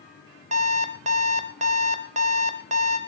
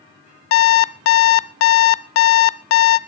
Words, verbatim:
(no speech)